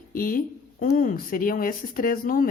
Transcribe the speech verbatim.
e um, seriam esses três números.